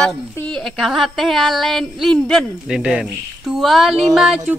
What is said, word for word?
Ati ekalate alen linden. Linden. dua puluh lima juta.